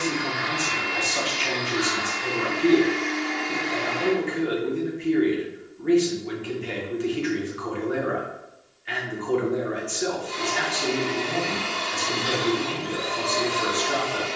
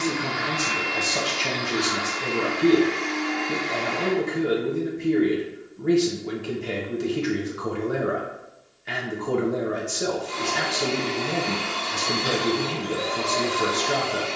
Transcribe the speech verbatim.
incomprehensible why such changes must ever appear, yet they have all occurred within a period recent when compared with the history of the Cordillera, and the Cordillera itself is absolutely modern as compared with any of the fossiliferous strata.